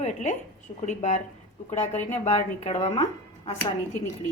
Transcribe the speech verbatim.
એટલે સુખડી બહાર ટુકડા કરીને બહાર નીકળવામાં આસાનીથી નીકળી